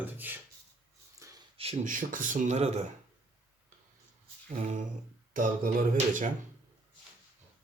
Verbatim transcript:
Şimdi şu kısımlara da e, dalgalar vereceğim.